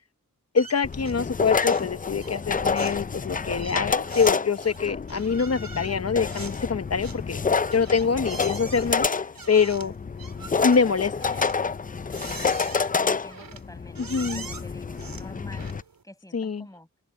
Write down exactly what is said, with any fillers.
Es cada quien, ¿no? Su cuerpo, pues, decide qué hacer con él, pues, lo que le haga. Digo, yo sé que a mí no me afectaría, ¿no? Directamente ese comentario, porque yo no tengo ni pienso hacérmelo, pero sí me molesta. Entiendo totalmente, Ujú. como te digo, es normal que sientas Sí. como